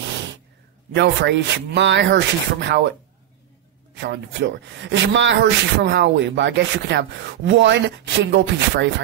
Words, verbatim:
No, Freddy, it's my Hershey's from Halloween. It's on the floor. It's my Hershey's from Halloween, but I guess you can have one single piece, Freddy.